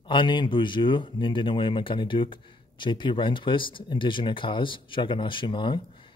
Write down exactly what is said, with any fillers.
Anin Buju, Nindinawe Maganiduk, J P Rentwist, Indigenous Kaz, Jagannath Shimang,